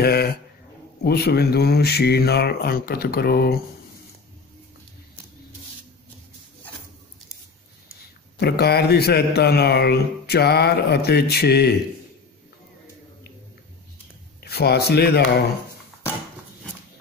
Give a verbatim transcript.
ਹੈ ਉਸ ਬਿੰਦੂ ਨੂੰ ਛੇ ਨਾਲ ਅੰਕਿਤ ਕਰੋ। ਪ੍ਰਕਾਰ ਦੀ ਸਹਾਇਤਾ ਨਾਲ ਚਾਰ ਅਤੇ ਛੇ ਫਾਸਲੇ ਦਾ